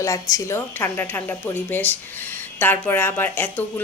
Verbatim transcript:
লাগছিল, ঠান্ডা ঠান্ডা পরিবেশ। তারপর আবার এতগুলো